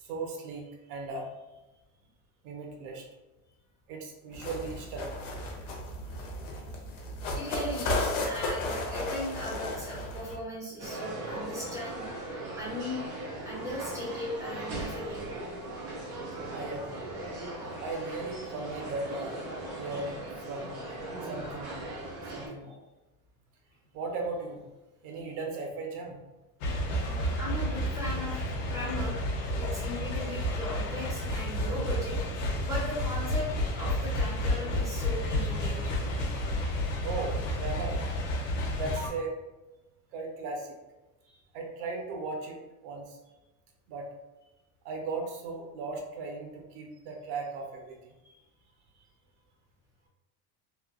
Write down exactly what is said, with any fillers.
so sleek and uh, minimalist. It's visually stunning. It really is, and Edwin Albert's performance is so understand, un- understated and effective. I agree. I really thought that uh, more from something, something more. What about you? Any hidden sci-fi gem? I'm a big fan of Primal. It's incredibly complex and low budget, but the concept of the title is so intriguing. Oh, Ramon. That's a cult classic. I tried to watch it once, but I got so lost trying to keep the track of everything.